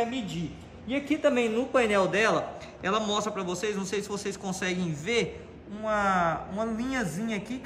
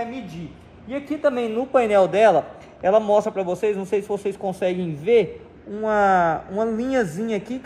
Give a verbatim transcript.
medir. E aqui também no painel dela, ela mostra para vocês, não sei se vocês conseguem ver, uma, uma linhazinha aqui